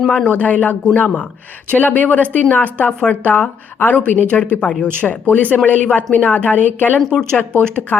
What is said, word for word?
માં નોંધાયેલા ગુનામાં છેલ્લા બે વર્ષથી નાસ્તા ફરતા આરોપીને ઝડપી પાડ્યો છે. પોલીસે મળેલી બાતમીના આધારે કેલનપુર ચેકપોસ્ટ